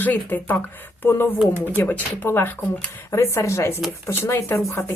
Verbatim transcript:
жити так по-новому, дівчатки, по-легкому. Рицар жезлів. Починаєте рухатись.